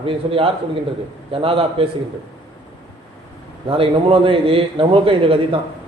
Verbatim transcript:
அப்படின்னு சொல்லி யார் சொல்கின்றது? ஜனாதா பேசுகின்றது. நாளைக்கு நம்மளும் வந்து இது நம்மளுக்கும் இது கதி தான்.